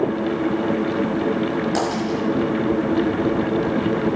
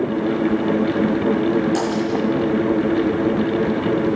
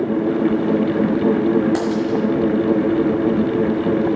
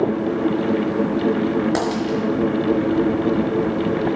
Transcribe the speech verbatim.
(no speech)